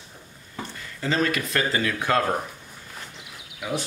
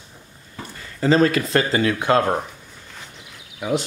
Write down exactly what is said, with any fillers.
And then we can fit the new cover. Now this